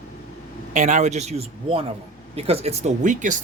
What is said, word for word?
and I would just use one of them because it's the weakest